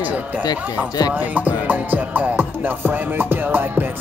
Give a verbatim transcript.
Check that. Check it. Check it.